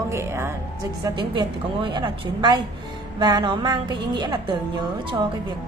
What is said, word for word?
có nghĩa dịch ra tiếng Việt thì có nghĩa là chuyến bay, và nó mang cái ý nghĩa là tưởng nhớ cho cái việc